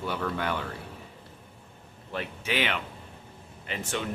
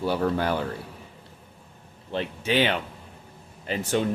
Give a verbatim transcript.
Glover Mallory. Like, damn. And so